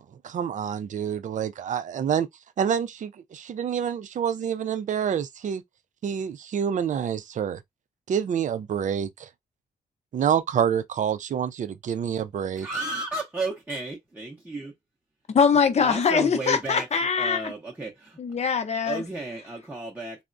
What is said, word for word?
Come on, dude. Like, I, and then and then she she didn't even she wasn't even embarrassed. He he humanized her. Give me a break. Nell Carter called. She wants you to give me a break. Okay, thank you. Oh my god. That's a way back. Uh, okay. Yeah, it is. Okay, I'll call back.